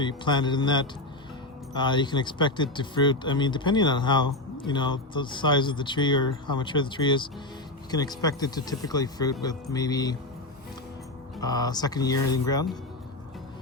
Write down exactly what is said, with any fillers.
planted in that. Uh, you can expect it to fruit. I mean, depending on how, you know, the size of the tree or how mature the tree is, you can expect it to typically fruit with maybe uh, second year in ground.